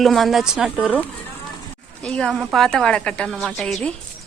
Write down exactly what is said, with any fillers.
మంది వచ్చినట్టు ఇక మా పాత వాడకట్ట అన్నమాట ఇది.